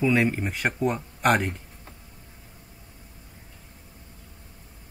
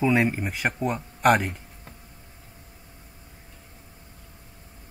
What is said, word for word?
full name imeshakuwa added.